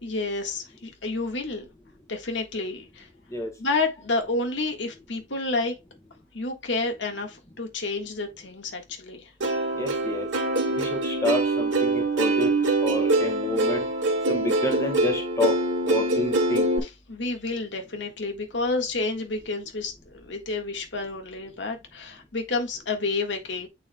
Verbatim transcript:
Yes, y- you will definitely. Yes. But the only if people like you care enough to change the things actually. Yes, yes. We should start something, a project or a movement, some bigger than just talk. What do you think? We will definitely because change begins with with a whisper only, but becomes a wave again.